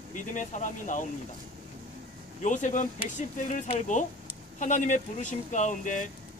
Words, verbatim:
믿음의 사람이 나옵니다. 요셉은 백십 세를 살고 하나님의 부르심 가운데